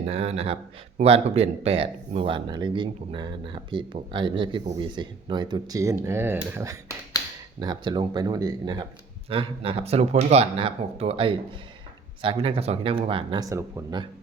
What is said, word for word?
นะนะครับเมื่อวานผมเรียนแปดเมื่อวานนะเล่นวิ่งผมนะนะครับพี่ผมไอ้ไม่ใช่พี่ผมวีสิหน่อยตุดจีนเออนะครับนะครับจะลงไปโน่นอีกนะครับนะนะครับสรุปผลก่อนนะครับหกตัวไอ้สามที่นั่งกับสองที่นั่งเมื่อวานนะสรุปผลนะ